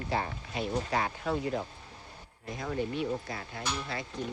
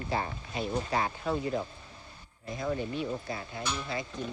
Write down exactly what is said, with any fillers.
กะให้โอกาสเฮาอยู่ดอกให้เฮาได้มีโอกาสหาอยู่หากิน